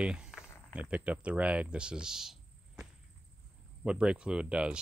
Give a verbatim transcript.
They picked up the rag. This is what brake fluid does.